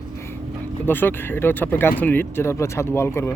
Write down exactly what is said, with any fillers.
তো দর্শক, এটা হচ্ছে আপনার গাঁথুনি ইট, যেটা আপনার ছাদ ওয়াল করবেন।